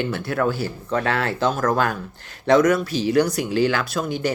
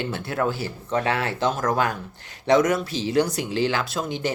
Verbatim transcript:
เหมือนที่เราเห็นก็ได้ต้องระวังแล้วเรื่องผีเรื่องสิ่งลี้ลับช่วงนี้เด่น